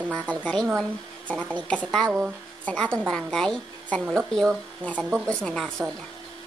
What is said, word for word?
mga kalugaringon, sa napalig kasi tawo, san aton barangay, san mulupyo, nga san bugos nga nasod.